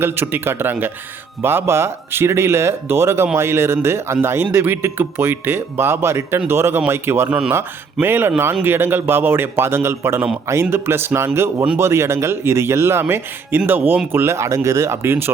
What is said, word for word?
சுட்டி காட்டுறாங்க. பாபா ஷிரடியில் தோரகமாயிலிருந்து அந்த ஐந்து வீட்டுக்கு போயிட்டு பாபா ரிட்டன் தோரகமாய்க்கு வரணும்னா மேலே நான்கு இடங்கள் பாபாவுடைய பாதங்கள் படணும். ஐந்து ப்ளஸ் நான்கு ஒன்பது இடங்கள். இது எல்லாமே இந்த ஓம்குள்ளே அடங்குது அப்படின்னு சொல்லி